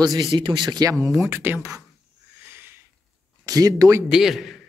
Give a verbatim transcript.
Elas visitam isso aqui há muito tempo. Que doideira!